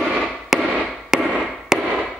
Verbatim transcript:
(no speech)